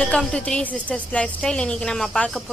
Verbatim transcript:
Welcome to Three Sisters Lifestyle. இன்னைக்கு நம்ம பார்க்க